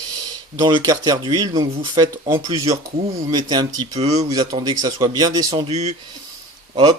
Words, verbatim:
dans le carter d'huile. Donc vous faites en plusieurs coups, vous mettez un petit peu, vous attendez que ça soit bien descendu, hop,